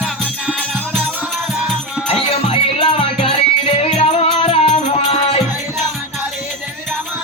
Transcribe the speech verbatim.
అయ్యో మా ఇళ్ళ